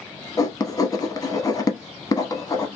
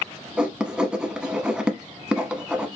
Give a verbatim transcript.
(no speech)